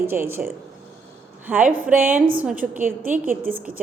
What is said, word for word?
જાય છે. Hi friends, હું છું કીર્તિ, કીર્તિસ કિચન.